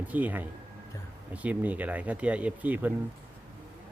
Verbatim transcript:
ที่ให้คลิปนี้ก็ได้ก็ที่ เอฟ ซี เพิ่น